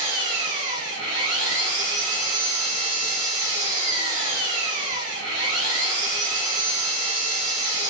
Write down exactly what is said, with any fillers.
(no speech)